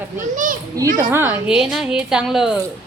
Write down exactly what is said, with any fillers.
ही तर हां हे ना हे चांगलं